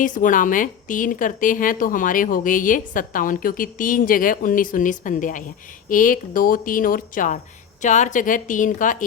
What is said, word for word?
उन्नीस गुणा में तीन करते हैं तो हमारे हो गए ये सत्तावन, क्योंकि तीन जगह उन्नीस उन्नीस फंदे आए हैं। एक, दो, तीन और चार, चार जगह तीन का